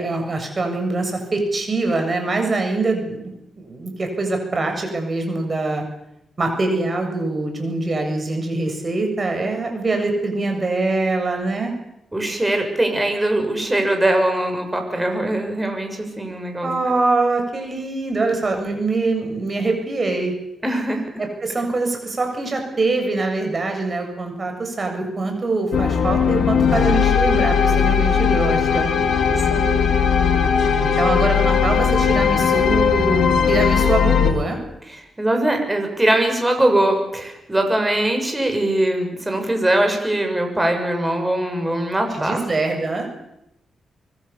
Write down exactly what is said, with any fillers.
Eu acho que é uma lembrança afetiva, né, mais ainda que a coisa prática mesmo da material do de um diariozinho de receita, é ver a letrinha dela, né. O cheiro tem ainda o cheiro dela no no papel, é realmente, assim, um negócio Oh, que lindo, olha só, me me me arrepiei. É porque são coisas que só quem já teve, na verdade, né, o contato sabe o quanto faz falta e o quanto faz a gente lembrar, principalmente que a gente gosta. Sim. Então agora no Natal vai ser tiramissu tiramissu à gogo, é? Exata tiramissu à gogo, exatamente, e se eu não fizer eu acho que meu pai e meu irmão vão vão me Te matar. deserda, hã?